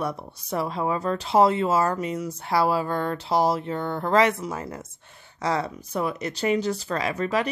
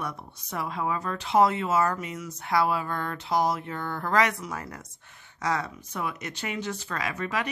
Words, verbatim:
level. So however tall you are means however tall your horizon line is. Um, so it changes for everybody.